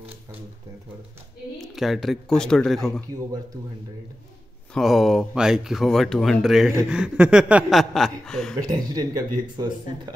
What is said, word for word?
कर लेते हैं थोड़ा सा। क्या ट्रिक? कुछ तो ट्रिक होगा। I Q over two hundred. Oh I Q over two hundred. Albert Einstein का भी एक सौ अस्सी था।